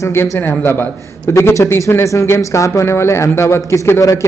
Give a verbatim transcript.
National games इन अहमदाबाद। तो देखिए छत्तीसवें national games कहाँ पे होने वाले हैं, अहमदाबाद। किसके द्वारा किया